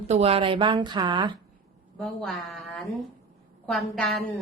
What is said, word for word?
ตัวอะไรบ้างคะเบาหวานความดัน